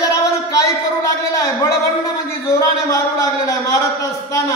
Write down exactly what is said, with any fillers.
रावण काय करू लागलेला आहे, बळबंड म्हणजे जोराने मारू लागलेला आहे. मारत असताना